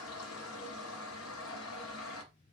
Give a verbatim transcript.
(no speech)